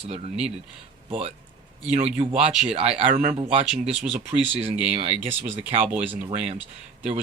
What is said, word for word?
that are needed. But, you know, you watch it. I, I remember watching, this was a preseason game. I guess it was the Cowboys and the Rams. There was